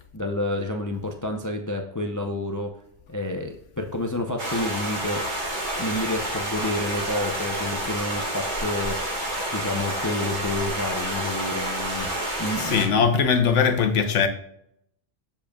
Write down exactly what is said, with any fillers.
dal, diciamo, l'importanza che dai a quel lavoro, e per come sono fatto io comunque non mi riesco a godere le cose come se non ho fatto, diciamo, quello che dovevo fare. Sì, no? Prima il dovere e poi il piacere.